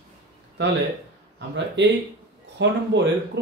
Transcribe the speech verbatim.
তাহলে আমরা এই খ নম্বরের